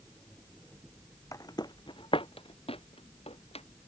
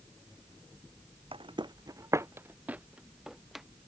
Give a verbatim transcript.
(no speech)